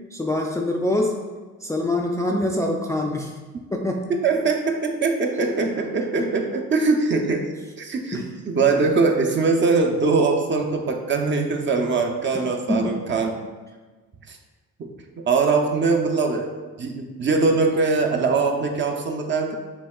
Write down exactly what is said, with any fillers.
सुभाष चंद्र बोस, सलमान खान या शाहरुख खान? भाई देखो, इसमें से दो ऑप्शन तो पक्का नहीं है, सलमान खान और शाहरुख खान। और आपने मतलब ये दोनों के अलावा आपने क्या ऑप्शन बताया था?